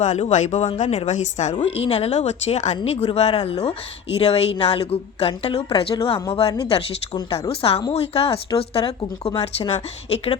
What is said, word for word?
వాళ్ళు వైభవంగా నిర్వహిస్తారు. ఈ నెలలో వచ్చే అన్ని గురువారాల్లో ఇరవై నాలుగు గంటలు ప్రజలు అమ్మవారిని దర్శించుకుంటారు. సామూహిక అష్టోత్తర కుంకుమార్చన ఇక్కడ